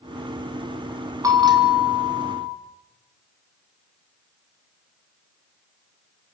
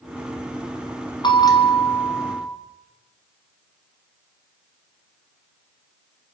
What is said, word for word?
(no speech)